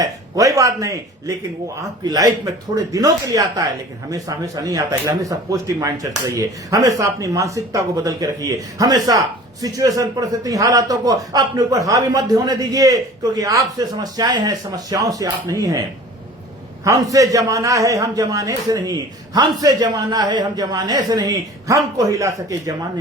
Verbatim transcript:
कोई बात नहीं, लेकिन वो आपकी लाइफ में थोड़े दिनों के लिए आता है, लेकिन हमेशा हमेशा नहीं आता है। हमेशा पॉजिटिव माइंडसेट रहिए, हमेशा अपनी मानसिकता को बदल के रखिए, हमेशा सिचुएशन परिस्थिति हालातों को अपने ऊपर हावी मत होने दीजिए, क्योंकि आपसे समस्याएं हैं, समस्याओं से आप नहीं हैं। हमसे जमाना है, हम जमाने से नहीं, हमसे जमाना है, हम जमाने से नहीं, हमको हिला सके जमाने